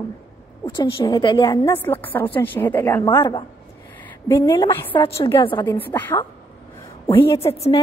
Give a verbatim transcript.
وتنشهد عليها الناس القصر وتنشهد عليها المغاربه بان الا ما حصراتش الغاز غادي نفضحها، وهي تتمنى